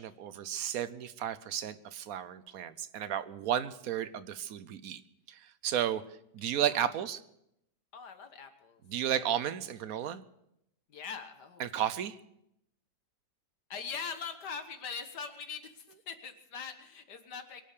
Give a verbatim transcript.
of over seventy-five percent of flowering plants and about one third of the food we eat. So, do you like apples? Oh, I love Do apples. you like almonds and granola Yeah. Oh, and coffee? Uh, yeah, I love coffee, but it's something we need to. It's not. It's not that